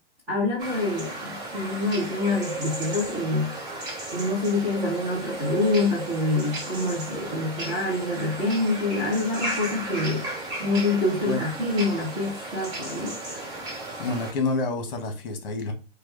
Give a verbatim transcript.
Hablando de hablando de temas ligeros, eh, no sé si tienes alguna otra pregunta sobre cómo, este, mejorar de repente, hay varias cosas que no sé si te gusta el Bueno, café, la fiesta, pues, ¿no? bueno, ¿a quién no le va a gustar la fiesta? Y lo-